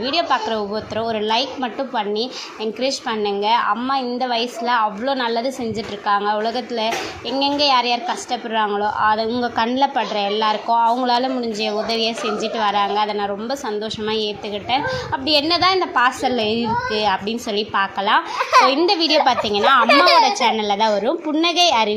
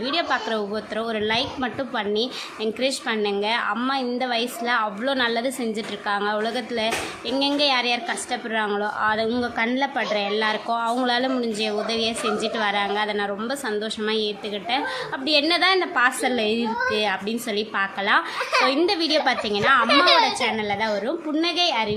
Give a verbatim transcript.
Video பார்க்குற ஒவ்வொருத்தரும் ஒரு லைக் மட்டும் பண்ணி என்கரேஜ் பண்ணுங்கள். அம்மா இந்த வயசில் அவ்வளோ நல்லது செஞ்சிட்ருக்காங்க. உலகத்தில் எங்கெங்கே யார் யார் கஷ்டப்படுறாங்களோ அதை உங்கள் கண்ணில் படுற எல்லாருக்கும் அவங்களால முடிஞ்ச உதவியை செஞ்சுட்டு வராங்க. அதை நான் ரொம்ப சந்தோஷமாக ஏற்றுக்கிட்டேன். அப்படி என்ன தான் இந்த பார்சலில் இருக்குது அப்படின்னு சொல்லி பார்க்கலாம். ஸோ இந்த வீடியோ பார்த்தீங்கன்னா அம்மாவோட சேனலில் தான் வரும். புன்னகை அறிவு